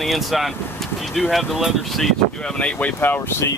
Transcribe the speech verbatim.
The inside, you do have the leather seats, you do have an eight-way power seat.